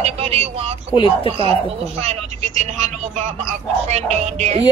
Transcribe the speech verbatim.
Anybody who wants to pull it, take off the cover. Find out if it's in Hanover. I have a friend down there. Yeah.